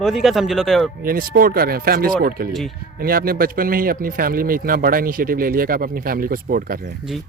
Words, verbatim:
मोदी का समझ लो कि यानी सपोर्ट कर रहे हैं, फैमिली सपोर्ट के लिए जी। यानी आपने बचपन में ही अपनी फैमिली में इतना बड़ा इनिशिएटिव ले लिया कि आप अपनी फैमिली को सपोर्ट कर रहे हैं जी।